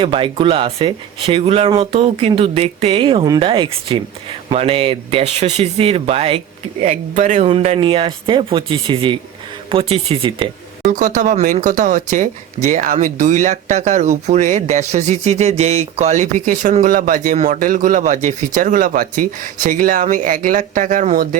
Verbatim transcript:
বাইকগুলো আছে সেইগুলোর মতো কিন্তু দেখতে হুন্ডা এক্সট্রিম, মানে দেড়শো সিসির বাইক একবারে হুন্ডা নিয়ে আসছে পঁচিশ সিসি পঁচিশ সিসিতে। মূল কথা বা মেন কথা হচ্ছে যে আমি দুই লাখ টাকার উপরে দেড়শো সিসিতে যেই কোয়ালিফিকেশনগুলো বা যে মডেলগুলো বা যে ফিচারগুলো পাচ্ছি সেগুলো আমি এক লাখ টাকার মধ্যে